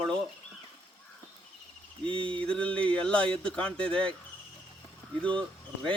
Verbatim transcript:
ಈ ಇದರಲ್ಲಿ ಎಲ್ಲ ಎದ್ದು ಕಾಣ್ತಾ ಇದೆ. ಇದು ರೇ